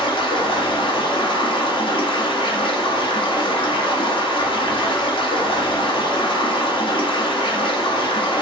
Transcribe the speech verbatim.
(no speech)